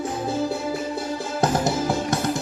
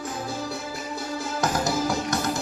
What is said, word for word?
(no speech)